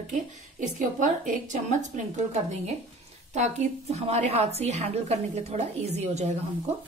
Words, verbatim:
करके इसके ऊपर एक चम्मच स्प्रिंकल कर देंगे ताकि हमारे हाथ से ये हैंडल करने के लिए थोड़ा इजी हो जाएगा हमको।